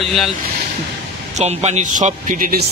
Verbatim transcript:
original কোম্পানির সব fitted